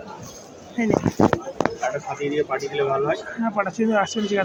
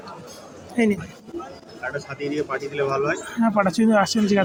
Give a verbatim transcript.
এই নে পাটা ছাতিয়ে দিয়ে পাঠিয়ে দিলে ভালো হয়। হ্যাঁ পাটা ছিঁড়ে আসছে